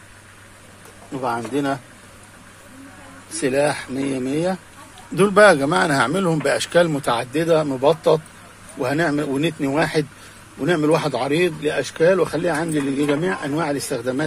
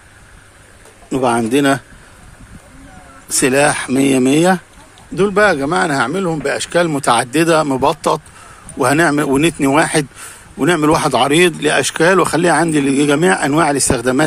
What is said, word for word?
يبقى عندنا سلاح مية مية. دول بقى يا جماعة أنا هعملهم بأشكال متعددة، مبطط، وهنعمل ونتني واحد ونعمل واحد عريض لأشكال، وخليها عندي لجميع أنواع الاستخدامات